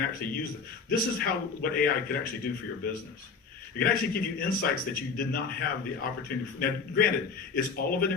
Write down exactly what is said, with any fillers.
actually use it. This is how what A I can actually do for your business. It can actually give you insights that you did not have the opportunity for. Now, granted, is all of it